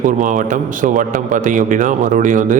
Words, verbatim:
திருப்பூர் மாவட்டம். ஸோ வட்டம் பார்த்திங்க அப்படின்னா மறுபடியும் வந்து